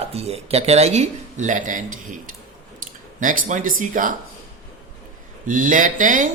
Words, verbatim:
आती है, क्या कहलाएगी? Latent heat. नेक्स्ट पॉइंट सी का, लेटेंट